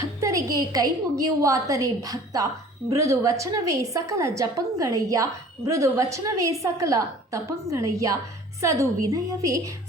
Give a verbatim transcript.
ಭಕ್ತರಿಗೆ ಕೈ ಮುಗಿಯುವಾತನೇ ಭಕ್ತ, ಮೃದು ವಚನವೇ ಸಕಲ ಜಪಂಗಳಯ್ಯ, ಮೃದು ವಚನವೇ ಸಕಲ ತಪಂಗಳಯ್ಯ, ಸದು ವಿನಯವೇ